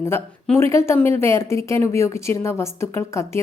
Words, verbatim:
മുറികൾ തമ്മിൽ വേർതിരിക്കാൻ ഉപയോഗിച്ചിരുന്ന വസ്തുക്കൾ കത്തിയ